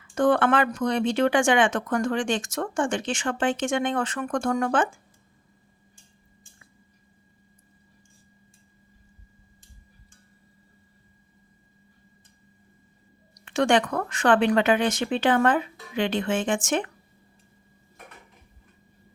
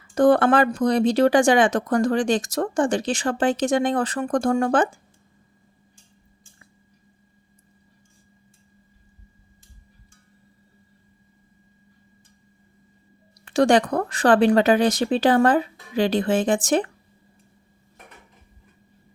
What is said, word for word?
তো আমার ভিডিওটা যারা এতক্ষণ ধরে দেখছো তাদেরকে সবাইকে জানাই অসংখ্য ধন্যবাদ। তো দেখো সয়াবিন বাটার রেসিপিটা আমার রেডি হয়ে গেছে।